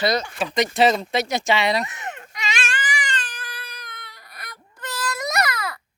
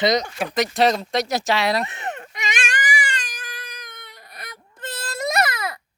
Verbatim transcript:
เธอกำติกเธอกำติกจะใจนัง